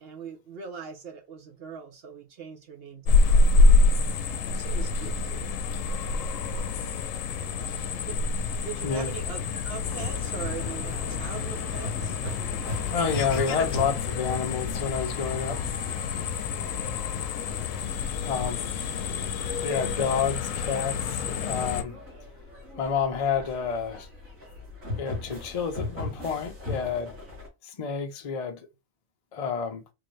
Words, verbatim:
and we realized that it was a girl, so we changed her name to Ella. She was cute too. Did, did you have any other pets or any childhood pets? Oh yeah, we had lots of animals when I was growing up. Um, we had dogs, cats. Um, my mom had uh, we had chinchillas at one point. We had snakes. We had um,